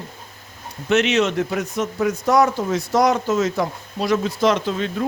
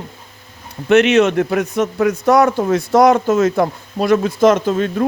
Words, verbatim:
періоди: предстартовий, стартовий, там, може бути стартовий другий.